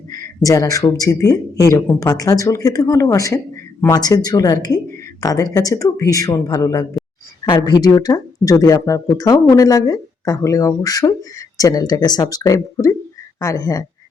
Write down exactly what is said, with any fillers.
যারা সবজি দিয়ে এইরকম পাতলা ঝোল খেতে ভালোবাসেন, মাছের ঝোল আর কি, তাদের কাছে তো ভীষণ ভালো লাগবে। আর ভিডিওটা যদি আপনার কোথাও মনে লাগে তাহলে অবশ্যই চ্যানেলটাকে সাবস্ক্রাইব করে, আর হ্যাঁ,